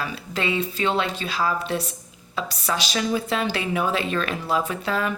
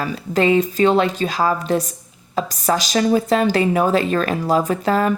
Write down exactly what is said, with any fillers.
They feel like you have this obsession with them. They know that you're in love with them.